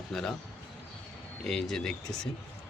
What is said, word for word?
আপনারা এই যে দেখতেছেন